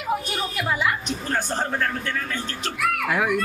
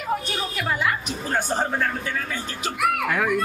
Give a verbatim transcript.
हो चिरो के वाला चुप ना शहर बाजार में देना नहीं चुप